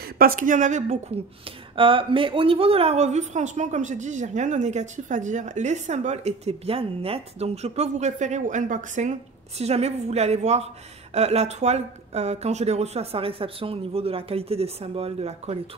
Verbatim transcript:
parce qu'il y en avait beaucoup. Euh, mais au niveau de la revue, franchement, comme je dis, j'ai rien de négatif à dire. Les symboles étaient bien nets, donc je peux vous référer au unboxing si jamais vous voulez aller voir euh, la toile euh, quand je l'ai reçue à sa réception au niveau de la qualité des symboles, de la colle et tout.